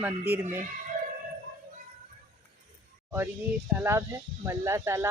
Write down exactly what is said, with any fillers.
मंदिर में। और ये तालाब है मल्ला तालाब।